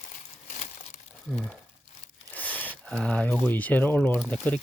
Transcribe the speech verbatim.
아, 요거 이세로 올라오는데 그렇게